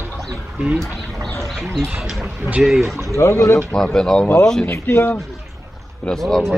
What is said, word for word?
İ, İş, C yok. Yok mu? Ben Alman şeyini. Biraz Alman.